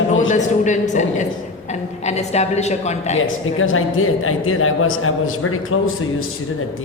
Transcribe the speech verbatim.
know the students and and and establish a contact. Yes, because I did. I did. I was I was very close to your student at